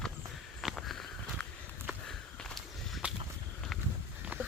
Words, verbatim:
(no speech)